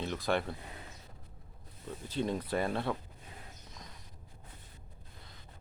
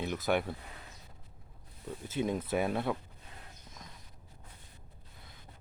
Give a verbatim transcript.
นี่ลูกไส้เพิ่นเปิดที่หนึ่งแสนนะครับ